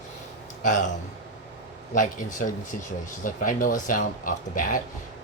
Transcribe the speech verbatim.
Um, like in certain situations. Like if I know a sound off the bat,